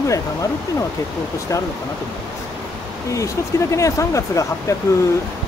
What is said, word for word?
ぐらい貯まるっていうのは傾向としてあるのかなと思います。で、一月だけね、さんがつがはっぴゃく